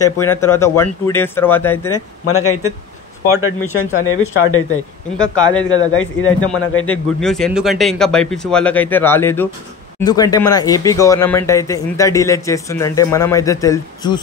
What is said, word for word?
అయిపోయిన తర్వాత one two days తర్వాత అయితేనే మనకైతే స్పాట్ అడ్మిషన్స్ అనేవి స్టార్ట్ అవుతాయి. ఇంకా కాలేదు కదా గైస్, ఇదైతే మనకైతే గుడ్ న్యూస్. ఎందుకంటే ఇంకా బైపీసీ వాళ్ళకైతే రాలేదు. ఎందుకంటే మన ఏపీ గవర్నమెంట్ అయితే ఇంత డిలే చేస్తుందంటే మనమైతే తెల్ చూసి